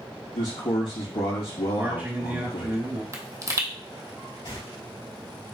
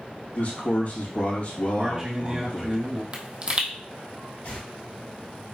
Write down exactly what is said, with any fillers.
This course has brought us well. Marching in the afternoon.